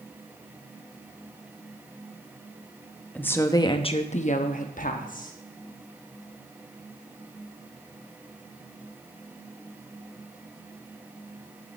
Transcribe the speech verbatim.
And so they entered the Yellowhead Pass.